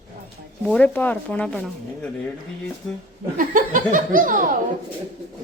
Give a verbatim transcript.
ਮੋਰੇ ਭਾਰ ਪਾਉਣਾ ਪੈਣਾ। ਰੇਟ ਦੀ ਇੱਥੇ